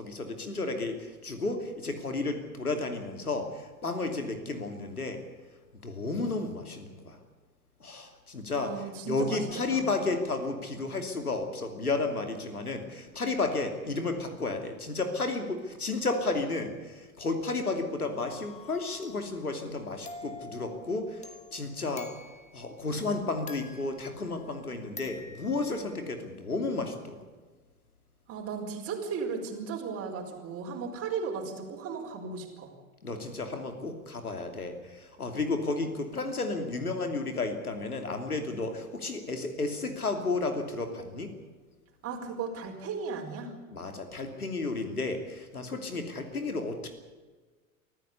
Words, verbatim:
거기서도 친절하게 주고 이제 거리를 돌아다니면서 빵을 이제 몇 개 먹는데 너무너무 맛있는 거야. 아, 진짜, 아, 진짜 여기 맛있다. 파리바게트하고 비교할 수가 없어. 미안한 말이지만은 파리바게트 이름을 바꿔야 돼. 진짜 파리, 진짜 파리는 거의 파리바게트보다 맛이 훨씬 훨씬 훨씬 더 맛있고 부드럽고 진짜 고소한 빵도 있고 달콤한 빵도 있는데 무엇을 선택해도 너무 맛있더라고. 아, 난 디저트류를 진짜 좋아해가지고 한번 파리로 나 진짜 꼭 한번 가보고 싶어. 너 진짜 한번 꼭 가봐야 돼. 아, 그리고 거기 그 프랑스에는 유명한 요리가 있다면은 아무래도 너 혹시 에스, 에스카고라고 들어봤니? 아, 그거 달팽이 아니야? 맞아, 달팽이 요리인데 난 솔직히 달팽이를 어떻게